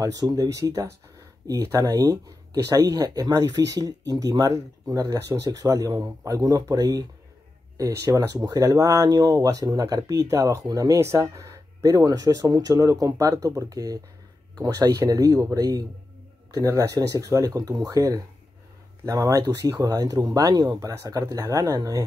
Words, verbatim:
al Zoom de visitas y están ahí, que ya ahí es más difícil intimar una relación sexual, digamos. Algunos por ahí eh, llevan a su mujer al baño o hacen una carpita bajo una mesa, pero bueno, yo eso mucho no lo comparto porque, como ya dije en el vivo, por ahí tener relaciones sexuales con tu mujer, la mamá de tus hijos adentro de un baño para sacarte las ganas no es